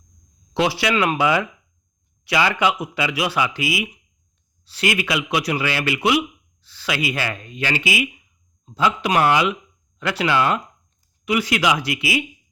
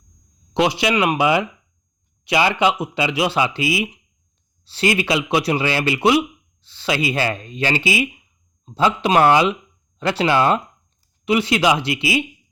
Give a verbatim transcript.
question number चार का उत्तर जो साथी सी विकल्प को चुन रहे हैं बिल्कुल सही है, यानी कि भक्तमाल रचना तुलसीदास जी की